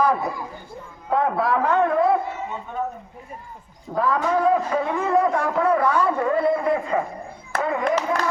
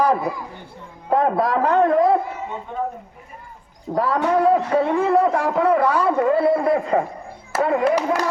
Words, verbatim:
बामा लोग बामा लोग फिल्मी लोग अपनो राज हो ले छे, पण एक जन